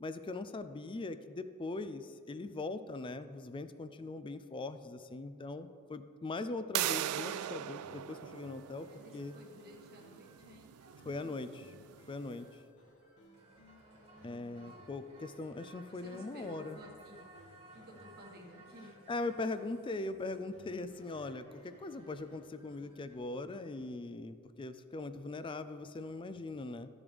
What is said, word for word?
Mas o que eu não sabia é que depois ele volta, né, os ventos continuam bem fortes, assim, então foi mais uma outra vez bem assustador depois que eu cheguei no hotel, Isso porque foi de dia à noite, hein? foi à noite, foi à noite. É, pô, questão, acho que não foi Você não se nenhuma perguntou hora. assim, o que que eu tô fazendo aqui? Ah, eu perguntei, eu perguntei assim, olha, qualquer coisa pode acontecer comigo aqui agora e porque você fica muito vulnerável, você não imagina, né?